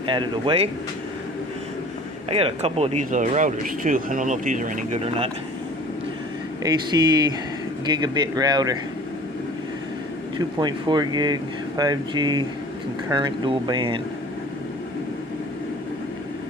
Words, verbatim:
added away. I got a couple of these uh, routers too. I don't know if these are any good or not. A C gigabit router, two point four gig, five G, concurrent dual band.